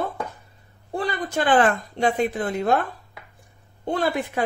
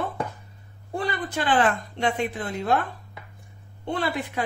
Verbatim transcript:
una cucharada de aceite de oliva, una pizca